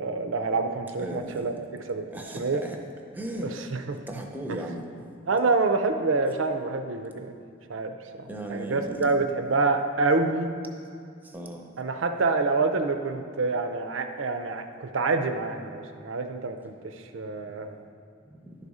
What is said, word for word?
آه لا هيلعبوا خمسمية ماتش يقول لك يكسب خمسمية بس تحكوا يعني انا ما بحب مش عارف بحب الفكره مش عارف يعني الناس بتاعي بتحبها قوي. انا حتى الاوقات اللي كنت يعني ع... يعني كنت عادي معاها، بس عارف انت ما كنتش